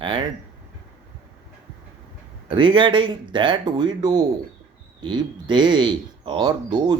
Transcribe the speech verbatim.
And regarding that widow, if they or those